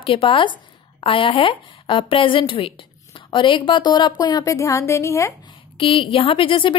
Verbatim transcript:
आपके पास आया है प्रेजेंट वेट। और एक बात और आपको यहाँ पे ध्यान देनी है कि यहाँ पे जैसे